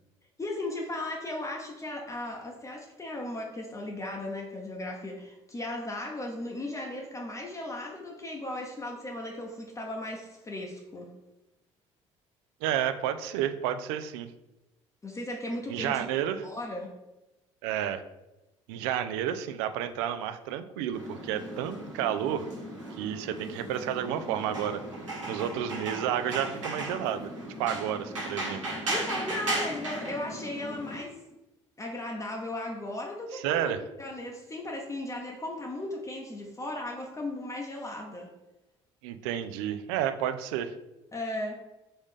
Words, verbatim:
E assim, te falar que eu acho que a, a, você acha que tem uma questão ligada, né, com a geografia, que as águas no- em janeiro fica mais gelada do que igual esse final de semana que eu fui que tava mais fresco. É, pode ser, pode ser sim. Não sei se é porque é muito Em quente aí janeiro, fora. é, em janeiro, assim, dá pra entrar no mar tranquilo, porque é tanto calor que você tem que refrescar de alguma forma. Agora, nos outros meses a água já fica mais gelada. Tipo agora, assim, por exemplo. Então, não, mas eu, eu achei ela mais agradável agora do que quando em Sério? janeiro. Sim, parece que em janeiro, como tá muito quente de fora, a água fica mais gelada. Entendi. É, pode ser.